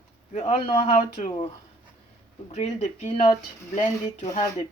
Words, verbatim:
We all know how to grill the peanut, blend it to have the